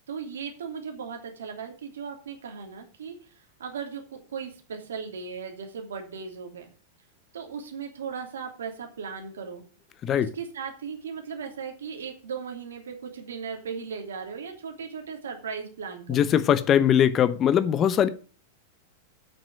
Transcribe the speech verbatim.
तो ये तो मुझे बहुत अच्छा लगा कि जो आपने कहा ना कि अगर जो को, कोई स्पेशल डे है जैसे बर्थडेज हो गए, तो उसमें थोड़ा सा आप वैसा प्लान करो। राइट। उसके साथ ही कि मतलब ऐसा है कि एक दो महीने पे कुछ डिनर पे ही ले जा रहे हो या छोटे छोटे सरप्राइज प्लान करो। जैसे फर्स्ट टाइम मिले कब, मतलब बहुत सारी